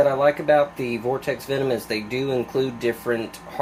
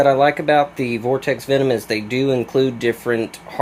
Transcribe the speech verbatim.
What I like about the Vortex Venom is they do include different